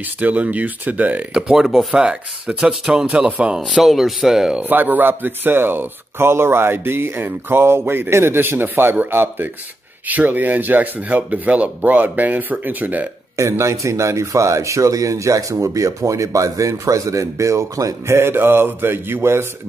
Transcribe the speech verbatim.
Still in use today. The portable fax, the touch-tone telephone, solar cell, fiber optic cells, caller I D, and call waiting. In addition to fiber optics, Shirley Ann Jackson helped develop broadband for internet. In nineteen ninety-five, Shirley Ann Jackson would be appointed by then-President Bill Clinton, head of the U S